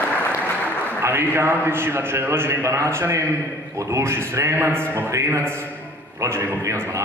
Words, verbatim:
A Vika Antić, inače rođeni Banaćanin, po duši Sremac, Mokrinac, rođeni Mokrinac,